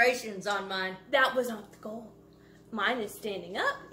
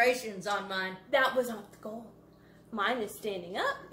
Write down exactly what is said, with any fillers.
On mine. That was not the goal. Mine is standing up.